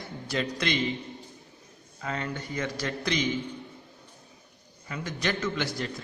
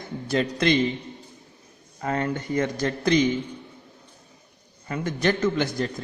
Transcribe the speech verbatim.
Z three and here Z three and Z two plus Z three.